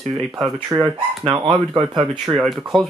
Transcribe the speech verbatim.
to a Perga Trio. Now I would go Perga Trio because